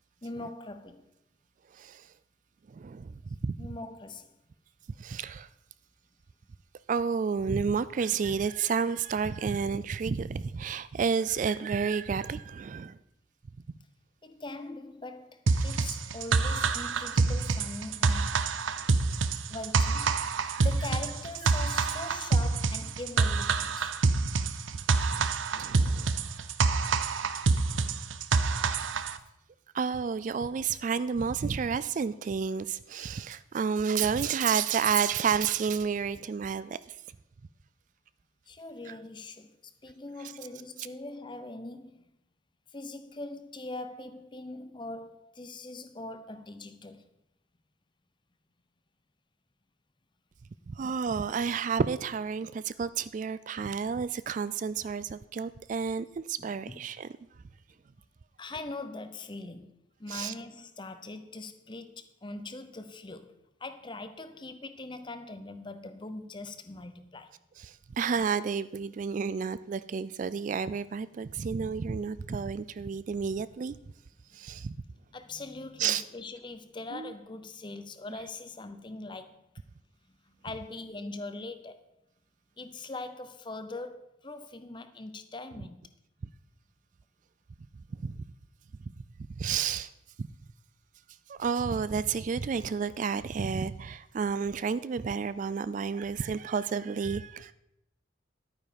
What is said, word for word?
Democracy. Democracy. Oh, democracy. That sounds dark and intriguing. Is it very graphic? It can be, but it's always incredible funny and witty. The characters are so sharp and irrelevant. Oh, you always find the most interesting things. Um, I'm going to have to add Tamsin Mirror to my list. You really should. Speaking of a list, do you have any physical T R P pin or this is all a digital? Oh, I have a towering physical T B R pile. It's a constant source of guilt and inspiration. I know that feeling. Mine is started to split onto the floor. I try to keep it in a container, but the book just multiply. They read when you're not looking. So do you ever buy books you know you're not going to read immediately? Absolutely, especially if there are a good sales or I see something like I'll be enjoyed later. It's like a further proofing my entertainment. Oh, that's a good way to look at it. Um, I'm trying to be better about not buying books impulsively.